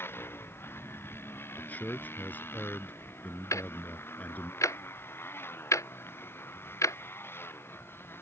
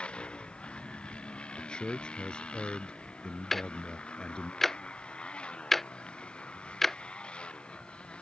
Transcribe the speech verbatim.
The church has erred in dogma and in